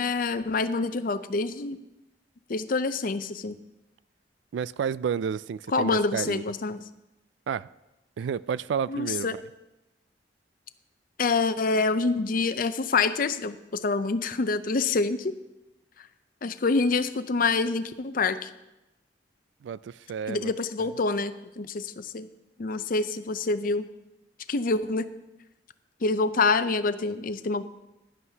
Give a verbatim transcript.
é mais banda de rock desde, desde adolescência, assim. Mas quais bandas, assim, que você tem Qual mais banda você carinho? gosta mais? Ah, pode falar primeiro, Nossa, vai. é, hoje em dia é Foo Fighters, eu gostava muito da adolescente. Acho que hoje em dia eu escuto mais Linkin Park. Boto fé, De- boto Depois que fé. voltou, né? Não sei se você, não sei se você viu. Acho que viu, né? Eles voltaram e agora tem, eles têm uma